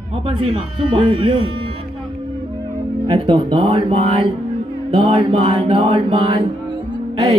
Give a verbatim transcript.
Vamos para encima, zumba. Esto es normal, normal, normal. Ey.